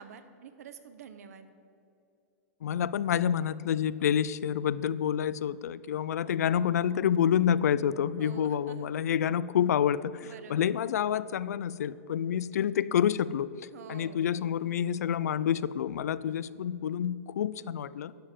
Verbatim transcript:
आभार आणि खरंच खूप धन्यवाद. मला पण माझ्या मनातलं जे प्लेलिस्ट शेअरबद्दल बोलायचं होतं किंवा मला ते गाणं कोणाला तरी बोलून दाखवायचं होतं, की हो. "हो बाबा, मला हे गाणं खूप आवडतं." भलेही बरोबर. माझा आवाज चांगला नसेल, पण मी स्टिल ते करू शकलो हो. आणि तुझ्यासमोर मी हे सगळं मांडू शकलो. मला तुझ्यासोबत बोलून खूप छान वाटलं.